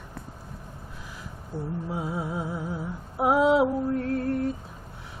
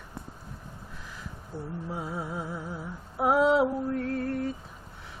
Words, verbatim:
Umaawit